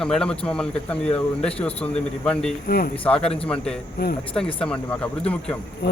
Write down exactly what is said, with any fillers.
Madam వచ్చి మమ్మల్ని ఖచ్చితంగా ఇండస్ట్రీ వస్తుంది మీరు ఇవ్వండి, సహకరించమంటే ఖచ్చితంగా ఇస్తామండి. మాకు అభివృద్ధి ముఖ్యం.